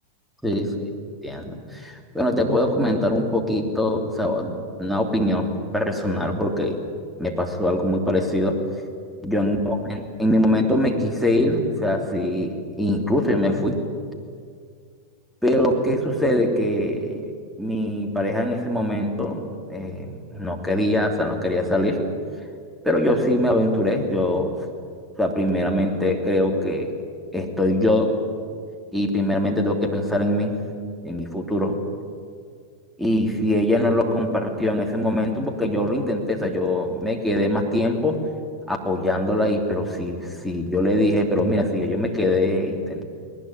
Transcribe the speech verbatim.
Sí, sí, entiendo. Bueno, te puedo comentar un poquito, o sea, una opinión personal, porque me pasó algo muy parecido. Yo en, un momen- en mi momento me quise ir, o sea, sí, incluso yo me fui. Pero ¿qué sucede? Que mi pareja en ese momento eh, no quería, o sea, no quería salir. Pero yo sí me aventuré. Yo, o sea, primeramente creo que estoy yo y primeramente tengo que pensar en mí, en mi futuro. Y si ella no lo compartió en ese momento, porque yo lo intenté, o sea, yo me quedé más tiempo apoyándola ahí, pero si, si yo le dije, pero mira, si yo me quedé